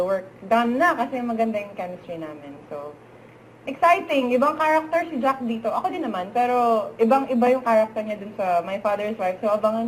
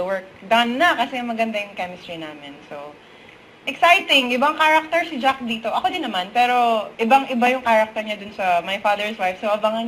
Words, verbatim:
work done na kasi maganda yung chemistry namin. So, exciting. Ibang character si Jack dito. Ako din naman, pero ibang-iba yung character niya dun sa My Father's Wife. So, abangan